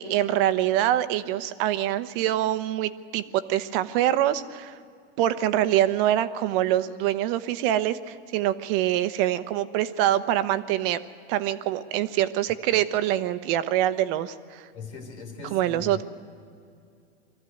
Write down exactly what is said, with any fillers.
En realidad ellos habían sido muy tipo testaferros porque en realidad no eran como los dueños oficiales, sino que se habían como prestado para mantener también como en cierto secreto la identidad real de los, Es que sí, es que como de los sí. otros.